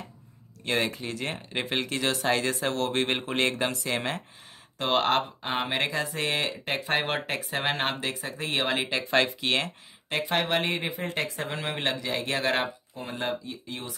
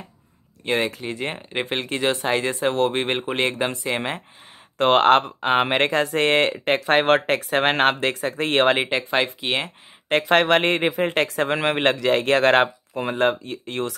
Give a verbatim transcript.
ये देख लीजिए रिफिल की जो साइजेस है वो भी बिल्कुल ही एकदम सेम है। तो आप आ, मेरे ख्याल से ये टेक फाइव और टेक सेवन आप देख सकते हैं, ये वाली टेक फाइव की है। टेक फाइव वाली रिफिल टेक सेवन में भी लग जाएगी अगर आपको मतलब यूज़